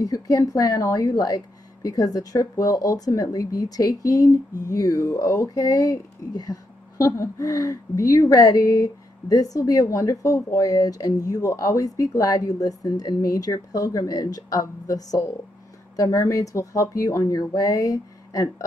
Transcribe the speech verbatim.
You can plan all you like, because the trip will ultimately be taking you, okay? Yeah. Be ready. This will be a wonderful voyage, and you will always be glad you listened and made your pilgrimage of the soul. The mermaids will help you on your way, and